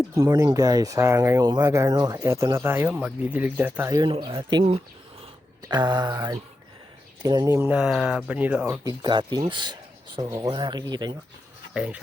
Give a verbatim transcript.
Good morning guys, uh, ngayong umaga no, eto na tayo, magdidilig na tayo ng ating uh, tinanim na vanilla orchid cuttings. So kung nakikita nyo, ayan siya.